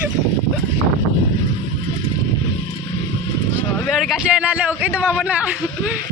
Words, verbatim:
Biar kasih enak leo, itu apa na?